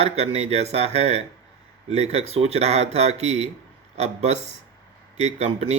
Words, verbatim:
करने जैसा है। लेखक सोच रहा था कि अब बस के कंपनी